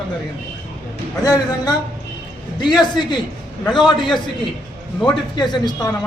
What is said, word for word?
జరిగింది. అదేవిధంగా డిఎస్సికి మెగా డిఎస్సికి నోటిఫికేషన్ ఇస్తానని